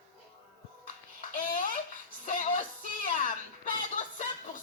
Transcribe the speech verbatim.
Et c'est aussi, euh, perdre cinq pour